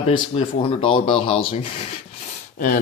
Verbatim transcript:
Basically a four hundred dollar bell housing. And